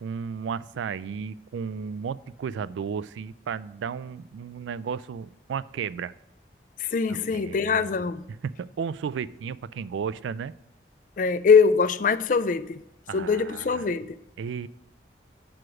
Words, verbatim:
um açaí, com um monte de coisa doce, para dar um, um negócio, uma quebra Sim, sim, tem também. razão. Ou um sorvetinho para quem gosta, né? É, eu gosto mais de sorvete. Sou doida por Ah, sorvete. e